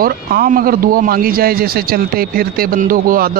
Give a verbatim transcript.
और आम अगर दुआ मांगी जाए, जैसे चलते फिरते बंदों को आदत